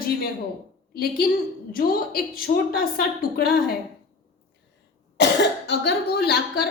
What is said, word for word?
जी में हो, लेकिन जो एक छोटा सा टुकड़ा है अगर वो लाकर